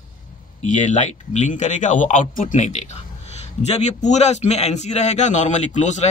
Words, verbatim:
ये light blink करेगा, वो आउटपुट नहीं देगा। जब ये पूरा इसमें एनसी रहेगा, नॉर्मली क्लोज रहेगा,